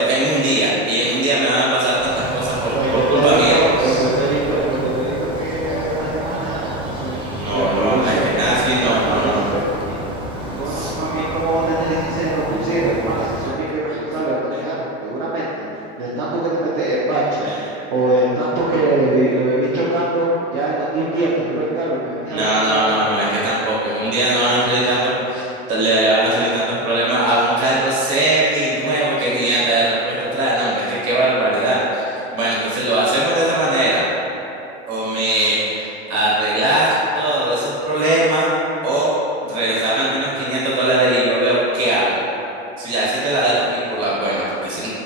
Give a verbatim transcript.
En un día, y en un día me van a pasar tantas cosas por culpa mía. No, no, no, así no, no, no. Como una inteligencia no consigue, con la sesión de responsable de proteger, seguramente, del tanto que te metes el bache, o del tanto que lo vivís chocando, ya no entiendo, pero es claro. No, no, no, es que tampoco. Un día no van a salir tanto, le van a salir tantos problemas a un carro semi nuevo que ni anda de repente atrás. No, pues qué barbaridad. Bueno, entonces lo hacemos de esa manera. O me arreglas todos esos problemas, o regresarme unos quinientos dólares y yo veo qué hago. Si ya se te la da por la buena, porque si